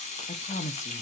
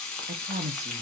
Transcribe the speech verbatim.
I promise you.